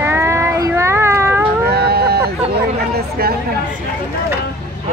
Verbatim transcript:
Ay, wow! Yes, going on the sky.